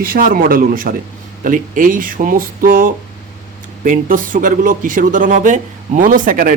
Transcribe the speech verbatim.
সিসার model অনুসারে। তাহলে এই সমস্ত পেন্টোজ সুগারগুলো কিসের উদাহরণ হবে? মনোস্যাকারাইড